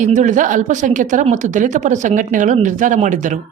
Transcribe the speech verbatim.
ಹಿಂದುಳಿದ ಅಲ್ಪಸಂಖ್ಯಾತರ ಮತ್ತು ದಲಿತ ಪರ ಸಂಘಟನೆಗಳು ನಿರ್ಧಾರ ಮಾಡಿದ್ದರು.